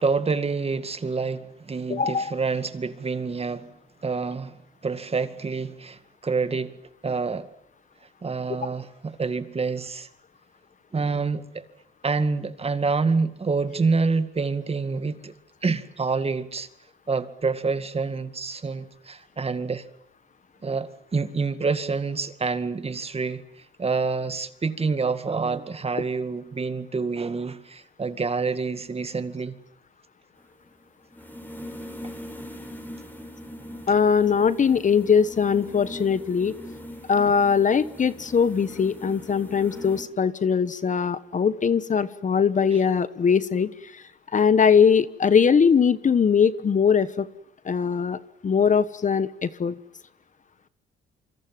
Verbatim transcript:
Totally, it's like the difference between a uh, perfectly credit uh, uh, replace um, and and an original painting with all its uh, professions and uh, im- impressions and history. Uh, speaking of art, have you been to any uh, galleries recently? Uh, not in ages, unfortunately. Uh, life gets so busy, and sometimes those cultural uh, outings are fall by a wayside. And I really need to make more effort, uh, more of an effort.